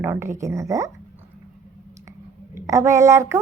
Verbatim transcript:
കണ്ടുകൊണ്ടിരിക്കുന്നത്. അപ്പോൾ എല്ലാവർക്കും